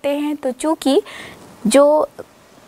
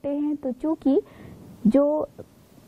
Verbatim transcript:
हैं। तो चूँकि जो